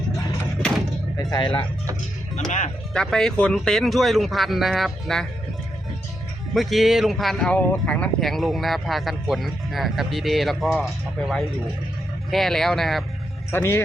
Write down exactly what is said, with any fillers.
ไปใส่ละจะไปขนเต็นท์ช่วยลุงพันธุ์นะครับนะเมื่อกี้ลุงพันธุ์เอาถังน้ำแข็งลงนะครับพากันขนนะกับดีเดย์แล้วก็เอาไปไว้อยู่แค่แล้วนะครับตอนนี้